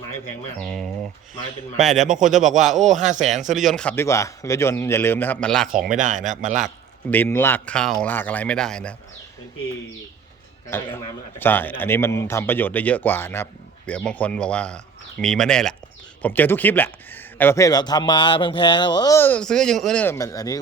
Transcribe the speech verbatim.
ไม้แพงมากไม้เป็นไม้แม่เดี๋ยวบางคนจะบอกว่าโอ้ห้าแสนซื้อรถยนต์ขับดีกว่ารถยนต์อย่าลืมนะครับมันลากของไม่ได้นะครับมันลากดินลากข้าวลากอะไรไม่ได้นะครับใช่อันนี้มันทำประโยชน์ได้เยอะกว่านะครับเดี๋ยวบางคนบอกว่ามีมาแน่แหละผมเจอทุกคลิปแหละไอ้ประเภทแบบทำมาแพงๆแล้วเออซื้ออย่างอื่นเนี่ยอันนี้